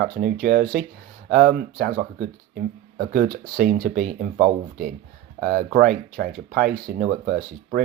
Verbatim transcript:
out to New Jersey. Um, sounds like a good a good scene to be involved in. Uh, great change of pace in Newark versus Brim.